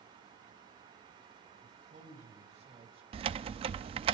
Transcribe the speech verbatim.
Closing such